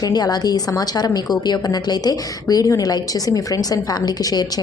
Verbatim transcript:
చేయండి. అలాగే ఈ సమాచారం మీకు ఉపయోగపడినట్లయితే వీడియోని లైక్ చేసి మీ ఫ్రెండ్స్ అండ్ ఫ్యామిలీకి షేర్ చేయండి.